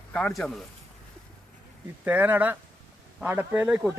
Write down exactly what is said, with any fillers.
കാണിച്ചു തന്നത്. ഈ തേനട അടപ്പയിലേക്ക്